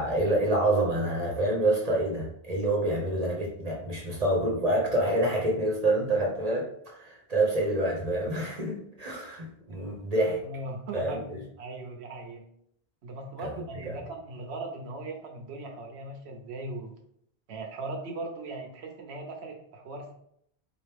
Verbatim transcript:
ايه ال- إيه العظمه، انا انا فاهم يا اسطى، ايه ده، ايه اللي هو بيعمله ده، انا بقيت م- مش مستوعب. واكتر حاجه ضحكتني يا اسطى، انت خدت بالك، انت لابس ايه دلوقتي، فاهم؟ ضحك، اه فاهم. ايوه دي حقيقة. ده بس برضه كان يعني ده كان كان الغرض ان هو يفهم الدنيا حواليها ماشية ازاي و... يعني الحوارات دي برضه يعني تحس ان هي دخلت في حوار